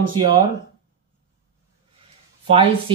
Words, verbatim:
your five